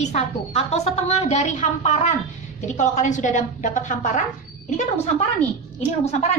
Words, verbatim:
satu atau setengah dari hamparan. Jadi kalau kalian sudah dapat hamparan, ini kan rumus hamparan nih. Ini rumus hamparan